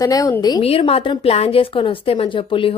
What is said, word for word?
ఉంది. మీరు మాత్రం ప్లాన్ చేసుకొని వస్తే మంచిగా పులిహోర